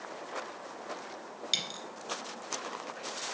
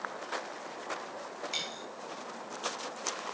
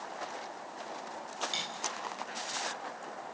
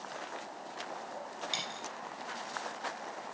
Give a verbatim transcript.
(no speech)